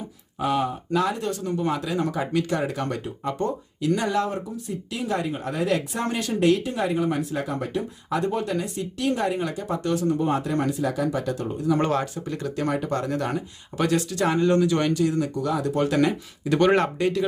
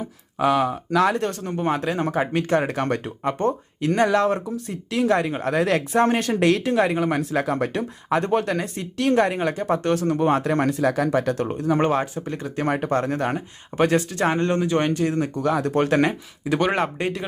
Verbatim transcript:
നാല് ദിവസം മുമ്പ് മാത്രമേ നമുക്ക് അഡ്മിറ്റ് കാർഡ് എടുക്കാൻ പറ്റൂ. അപ്പോൾ ഇന്ന് എല്ലാവർക്കും സിറ്റിയും കാര്യങ്ങൾ, അതായത് എക്സാമിനേഷൻ ഡേറ്റും കാര്യങ്ങളും മനസ്സിലാക്കാൻ പറ്റും. അതുപോലെ തന്നെ സിറ്റിയും കാര്യങ്ങളൊക്കെ പത്ത് ദിവസം മുമ്പ് മാത്രമേ മനസ്സിലാക്കാൻ പറ്റത്തുള്ളൂ. ഇത് നമ്മൾ വാട്സപ്പിൽ കൃത്യമായിട്ട് പറഞ്ഞതാണ്. അപ്പോൾ ജസ്റ്റ് ചാനലിലൊന്ന് ജോയിൻ ചെയ്ത് നിൽക്കുക. അതുപോലെ തന്നെ ഇതുപോലുള്ള അപ്ഡേറ്റുകൾ